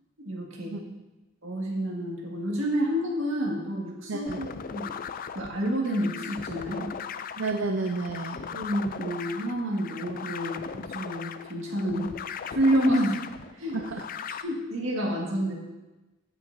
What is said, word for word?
이렇게 음. 넣으시면은 되고 요즘에 한국은 또 육수 네네. 그 알로 된 육수 있잖아요. 네네네네. 그런 거 그냥 하나만 넣어도 좀 괜찮은 훌륭한 찌개가 완성돼요.